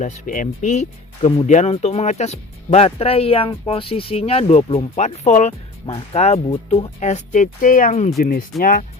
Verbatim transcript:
V M P. Kemudian untuk mengecas baterai yang posisinya dua puluh empat volt, maka butuh S C C yang jenisnya